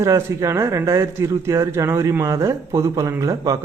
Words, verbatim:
ராசிக்கான ரெண்டாயிரத்தி இருபத்தி ஆறு ஜனவரி மாத பொது பலன்களை பார்க்க